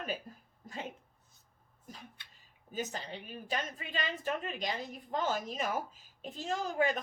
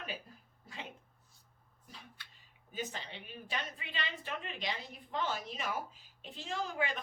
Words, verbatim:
it. Right? This time. If you've done it three times, don't do it again. You've fallen, you know. If you know where the